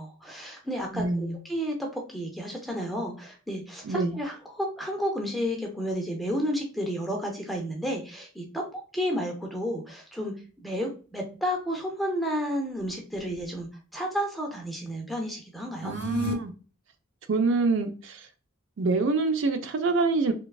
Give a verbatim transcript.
근데 아까 그 음. 엽기 떡볶이 얘기하셨잖아요. 네. 사실 네. 한국 한국 음식에 보면 이제 매운 음식들이 여러 가지가 있는데 이 떡볶이 말고도 좀 매우 맵다고 소문난 음식들을 이제 좀 찾아서 다니시는 편이시기도 한가요? 아. 저는 매운 음식을 찾아다니진